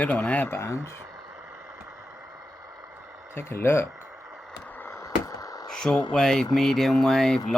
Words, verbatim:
Good on Airband. Take a look. Short wave, medium wave, long